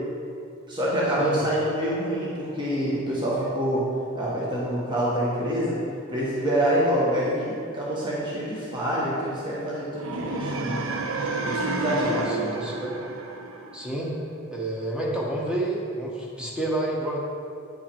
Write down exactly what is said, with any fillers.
Só que acabou saindo meio ruim, porque o pessoal ficou apertando no calo da empresa para eles liberarem logo. Aí acabou saindo cheio de falha, porque eles querem fazer tudo direitinho. Sim, sim. É, mas então, vamos ver, vamos esperar aí agora.